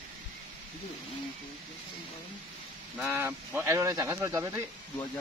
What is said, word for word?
Nah, mau air udah sangat kalau cabai tadi dua jam